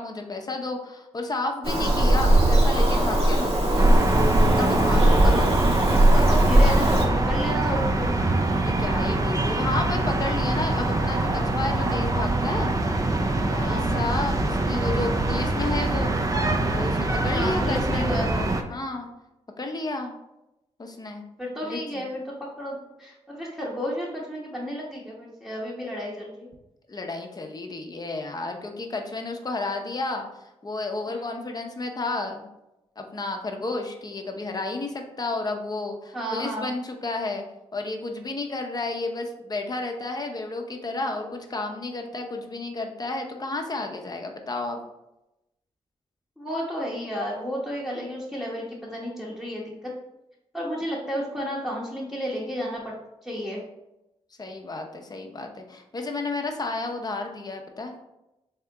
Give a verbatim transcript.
मुझे पैसा दो और साफ भी नहीं किया, पैसा लेके भाग गया। तब हाँ, तब तो फिर है ना पकड़ लेना था उसको। ये क्या ही बोलूं, हाँ भाई पकड़ लिया ना, अब अपना जो कछुआ है जो तेज भागता है ऐसा, उसकी वो जो पुलिस में है वो वो उसने पकड़ हाँ लिया पुलिस कैसे। में तो हाँ पकड़ लिया उसने। फिर तो अरे ठीक है, फिर तो पकड़ो। और फिर खरगोश और कछुए की बनने लगी क्या, फिर से अभी भी लड़ाई चल रही है? लड़ाई चली रही है यार, क्योंकि कछुए ने उसको हरा दिया। वो ओवर कॉन्फिडेंस में था अपना खरगोश कि ये कभी हरा ही नहीं सकता, और अब वो हाँ पुलिस बन हाँ। चुका है। और ये कुछ भी नहीं कर रहा है, ये बस बैठा रहता है बेवड़ों की तरह और कुछ काम नहीं करता है, कुछ भी नहीं करता है, तो कहाँ से आगे जाएगा बताओ आप। वो तो है ही यार, वो तो एक अलग ही उसकी लेवल की पता नहीं चल रही है दिक्कत। पर मुझे लगता है उसको है ना काउंसलिंग के लिए लेके जाना पड़ चाहिए। सही बात है, सही बात है। वैसे मैंने मेरा साया उधार दिया है पता है।